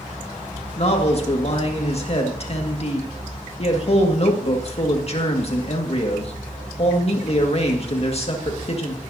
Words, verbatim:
Novels were lying in his head ten deep. He had whole notebooks full of germs and embryos, all neatly arranged in their separate pigeon